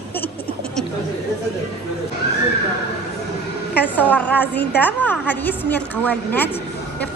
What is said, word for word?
كنصور رازين دابا. هذه هي سميه القهوه البنات.